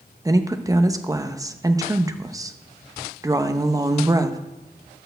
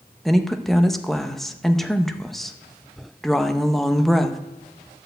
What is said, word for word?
Then he put down his glass and turned to us, drawing a long breath.